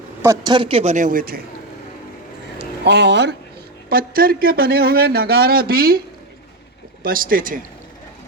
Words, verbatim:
पत्थर के बने हुए थे और पत्थर के बने हुए नगारा भी बजते थे।